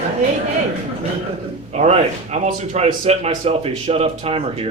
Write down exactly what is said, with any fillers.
Hey, hey. All right, I'm also going to try to set myself a shut-up timer here.